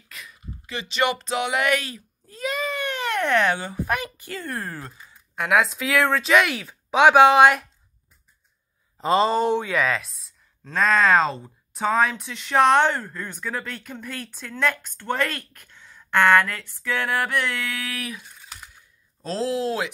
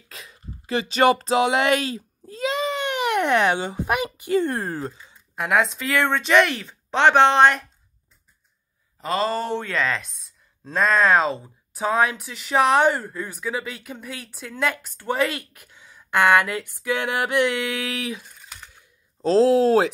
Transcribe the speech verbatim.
Good job, Dolly. Yeah, thank you. And as for you, Rajiv, bye-bye. Oh, yes. Now, time to show who's going to be competing next week. And it's going to be... Oh, it's